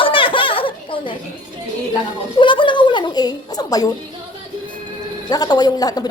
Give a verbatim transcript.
Ikaw na! Ikaw na. A lang ako. Wala pa lang wala nung A. Asan ba yun? Nakatawa yung lahat ng